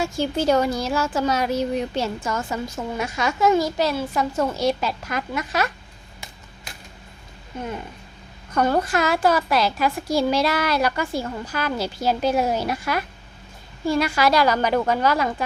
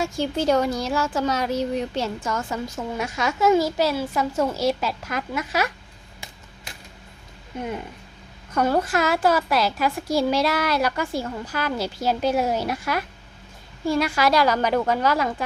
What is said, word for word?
คลิปวิดีโอนี้เราจะมารีวิวเปลี่ยนจอ Samsung นะคะเครื่องนี้เป็น Samsung เอ แปด Plus นะคะอ่าของลูกค้าจอแตกทัชสกรีนไม่ได้แล้วก็สีของภาพเนี่ยเพี้ยนไปเลยนะคะนี่นะคะเดี๋ยวเรามาดูกันว่าหลังจาก